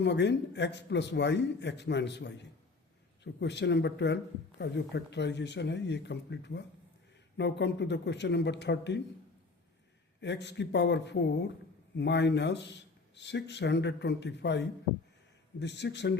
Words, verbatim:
Again x plus y, x minus y. So question number twelve का जो factorisation है ये कंप्लीट हुआ. Now come to the question number thirteen. X की power four minus six hundred twenty-five. This six hundred